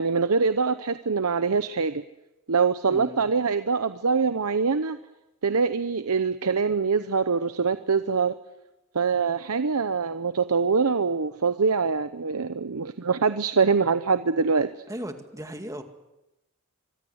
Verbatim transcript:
يعني من غير إضاءة تحس إن ما عليهاش حاجة، لو سلطت إمم. عليها إضاءة بزاوية معينة تلاقي الكلام يظهر والرسومات تظهر، فحاجة متطورة وفظيعة يعني ما حدش فاهمها لحد دلوقتي. أيوه، د دي حقيقة.